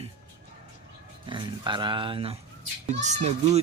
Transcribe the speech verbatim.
Yan, para ano, goods na good.